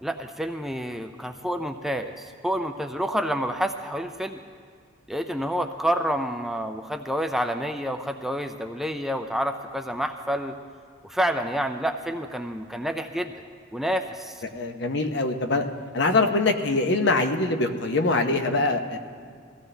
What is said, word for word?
لأ الفيلم كان فوق الممتاز، فوق الممتاز. روخر لمّا بحثت حوالين الفيلم، لقيت إن هو اتكرّم وخَد جوايز عالمية وخَد جوايز دولية واتعرض في كذا محفل، وفعلًا يعني لأ فيلم كان كان ناجح جدًا ونافس. ج جميل أوي. طَب أنا أنا عايز أعرف منّك هي إيه المعايير اللي بيقيّموا عليها بقى